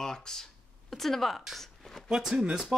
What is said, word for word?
Box. What's in the box? What's in this box?